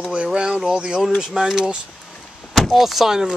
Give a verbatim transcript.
all the way around, all the owner's manuals, all sign of